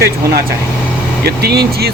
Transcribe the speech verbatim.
होना चाहिए। ये तीन चीज़